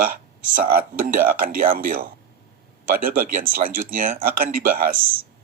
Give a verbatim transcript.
saat benda akan diambil. Pada bagian selanjutnya akan dibahas